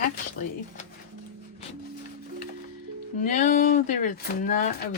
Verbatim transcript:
Actually, no, there is not. I was